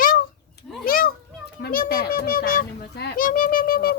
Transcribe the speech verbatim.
เมียวเมียวเมียวเมียวเมียวเมียวเมียวเมียวเมียวเมียวเมียว